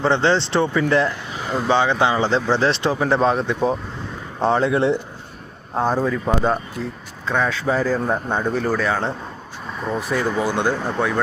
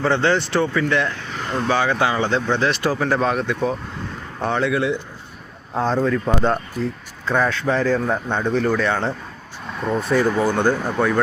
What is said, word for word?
Brothers സ്റ്റോപ്പിൻ്റെ ഭാഗത്താണുള്ളത്. Brothers സ്റ്റോപ്പിൻ്റെ ഭാഗത്തിപ്പോൾ ആളുകൾ ആറുവരിപ്പാത ഈ crash ബാരിയറിൻ്റെ നടുവിലൂടെയാണ് cross ചെയ്ത് പോകുന്നത്. അപ്പോൾ ഇവിടെ